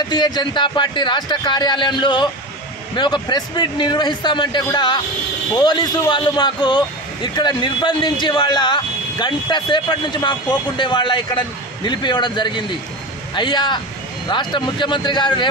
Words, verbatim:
Bharatiya Janata party రాష్ట్ర కార్యాలయంలో మేము ఒక ప్రెస్ మీట్ నిర్వహిస్తామంటే కూడా పోలీసు వాళ్ళు మాకు ఇక్కడ నిర్బంధించి వాళ్ళ గంట సేపటి నుంచి మాకు పోకుండే వాళ్ళ ఇక్కడ నిలిపివేయడం జరిగింది. అయ్యా రాష్ట్ర ముఖ్యమంత్రి గారు